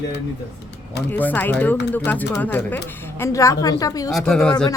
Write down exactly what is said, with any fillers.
সাইডেও কিন্তু কাজ করা থাকবে and rough and tough use করতে পারবেন